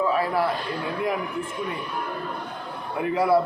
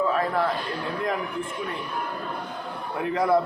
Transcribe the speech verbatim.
ఆయన ఈ నిర్ణయాన్ని తీసుకుని మరి ఇవాళ